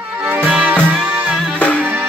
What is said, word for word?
(no speech)